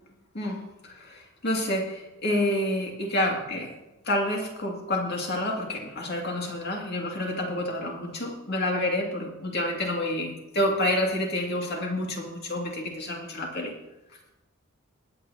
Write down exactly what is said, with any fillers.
Mm, no sé. Eh, y claro, eh, tal vez cu- cuando salga, porque a saber cuándo saldrá, yo imagino que tampoco tardará mucho, me la veré, porque últimamente no voy. Tengo, para ir al cine tiene que gustarme mucho, mucho, o me tiene que interesar mucho la peli.